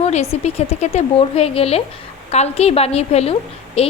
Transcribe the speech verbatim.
Recipe খেতে খেতে bore হয়ে গেলে কালকেই বানিয়ে ফেলুন। এই